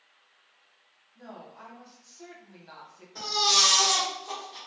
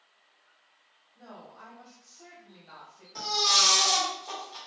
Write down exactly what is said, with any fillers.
No, I must certainly not sit down.